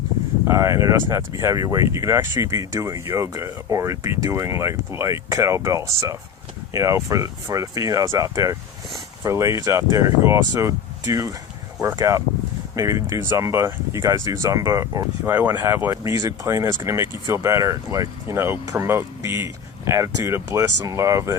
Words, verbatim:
Uh, and it doesn't have to be heavy weight. You can actually be doing yoga or be doing like like kettlebell stuff. You know, for for the females out there, for ladies out there who also do work out, maybe do Zumba. You guys do Zumba, or you might want to have like music playing that's going to make you feel better. Like, you know, promote the attitude of bliss and love and